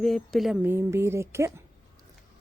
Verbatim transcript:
വേപ്പില മീൻ പീരയ്ക്ക്